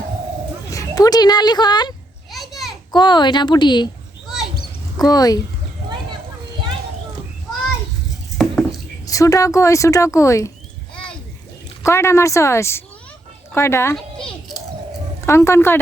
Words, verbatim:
পুঁটি না লিখন কই না পুঁটি কই ছুটো কই ছুটো কই কয়টা মারছস কয়টা অঙ্কন কয়টা